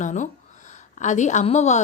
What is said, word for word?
అది అమ్మవారు